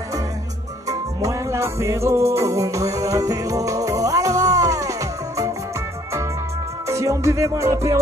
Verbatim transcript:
Moins l'apéro, moins l'apéro. Allez, ouais. Si on buvait moins l'apéro.